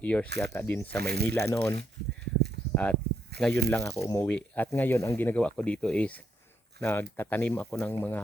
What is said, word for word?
years yata din sa Maynila noon. At ngayon lang ako umuwi. At ngayon ang ginagawa ko dito is nagtatanim ako ng mga